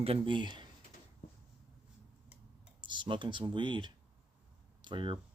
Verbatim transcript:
I'm gonna be smoking some weed for your